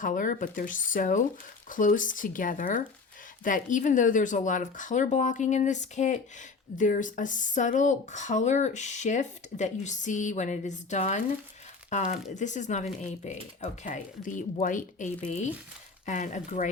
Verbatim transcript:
color, but they're so close together that even though there's a lot of color blocking in this kit, there's a subtle color shift that you see when it is done. Um, this is not an A B, okay, the white A B and a gray